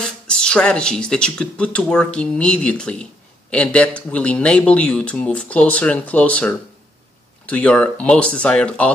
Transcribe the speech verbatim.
strategies that you could put to work immediately and that will enable you to move closer and closer to your most desired outcome.